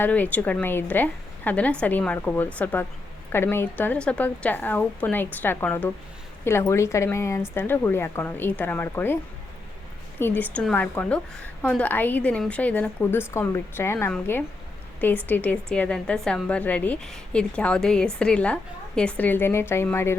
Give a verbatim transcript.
ಯಾರು ಹೆಚ್ಚು ಕಡಿಮೆ ಇದ್ದರೆ ಅದನ್ನು ಸರಿ ಮಾಡ್ಕೋಬೋದು. ಸ್ವಲ್ಪ ಕಡಿಮೆ ಇತ್ತು ಅಂದರೆ ಸ್ವಲ್ಪ ಚ ಉಪ್ಪನ್ನ ಎಕ್ಸ್ಟ್ರಾ ಹಾಕ್ಕೊಳೋದು, ಇಲ್ಲ ಹುಳಿ ಕಡಿಮೆ ಅನಿಸ್ತಂದರೆ ಹುಳಿ ಹಾಕ್ಕೊಳೋದು, ಈ ಥರ ಮಾಡ್ಕೊಳ್ಳಿ. ಇದಿಷ್ಟನ್ನು ಮಾಡಿಕೊಂಡು ಒಂದು ಐದು ನಿಮಿಷ ಇದನ್ನು ಕುದಿಸ್ಕೊಂಡ್ಬಿಟ್ರೆ ನಮಗೆ ಟೇಸ್ಟಿ ಟೇಸ್ಟಿಯಾದಂಥ ಸಾಂಬಾರು ರೆಡಿ. ಇದಕ್ಕೆ ಯಾವುದೇ ಹೆಸರಿಲ್ಲ, ಹೆಸರಿಲ್ದೇ ಟ್ರೈ ಮಾಡಿರೋ